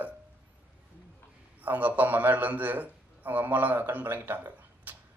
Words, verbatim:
அவங்க அப்பா அம்மா மேலேருந்து அவங்க அம்மாலாம் கண் கலங்கிட்டாங்க.